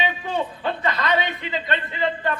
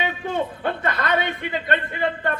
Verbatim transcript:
ಅಂತ ಹಾರೈಸಿದ ಕಳಿಸಿದಂತ